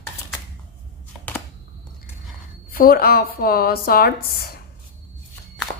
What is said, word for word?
Four of uh, Swords,